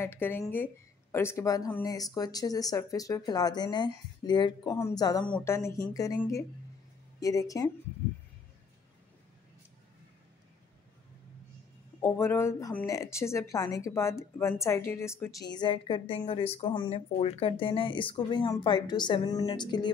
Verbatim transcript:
Add करेंगे और इसके बाद हमने इसको अच्छे से सरफेस पे फैला देना है। लेयर को हम ज़्यादा मोटा नहीं करेंगे। ये देखें, ओवरऑल हमने अच्छे से फैलाने के बाद वन साइडेड इसको चीज़ ऐड कर देंगे और इसको हमने फोल्ड कर देना है। इसको भी हम फाइव टू सेवन मिनट्स के लिए